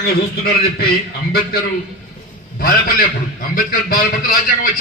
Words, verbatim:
చూస్తున్నారని చెప్పి అంబేద్కర్ బాధపడలే. అప్పుడు అంబేద్కర్ బాధపడితే రాజ్యాంగం వచ్చింది.